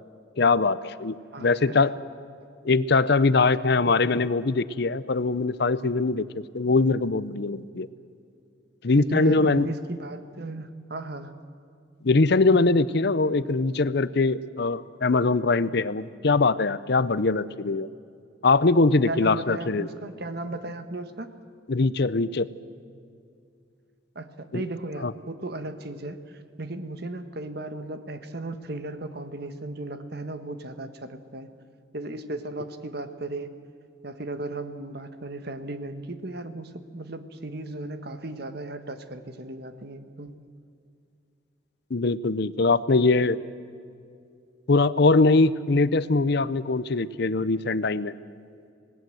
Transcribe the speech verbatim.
क्या बात है। वैसे चा, एक चाचा विधायक हैं हमारे, मैंने वो भी देखी है, पर वो मैंने सारे सीजन नहीं देखे उसके, वो भी मेरे को बहुत बढ़िया लगती है। रिसेंट जो मैंने इसकी बात। हाँ हाँ। रिसेंट जो मैंने देखी है ना, वो एक रीचर करके अमेजोन प्राइम पे है, वो क्या बात है यार, क्या बढ़िया वेब सीरीज है। आपने कौन सी क्या देखी नाम लास्ट वेब बताया आपने सीरीज? उसका, क्या नाम बताया आपने उसका? Richer richer. अच्छा नहीं, देखो यार हाँ। वो तो अलग चीज है। लेकिन मुझे ना कई बार मतलब एक्शन और थ्रिलर का कॉम्बिनेशन जो लगता है ना, वो ज्यादा अच्छा लगता है। जैसे स्पेशल ऑप्स की बात करें, या फिर अगर हम बात करें फैमिली मैन की, तो यार वो सब मतलब सीरीज जो है ना, काफी ज्यादा यार टच करके चली जाती है तो। बिल्कुल बिल्कुल, आपने ये पूरा और नई लेटेस्ट मूवी आपने कौन सी देखी है जो रिसेंट टाइम में?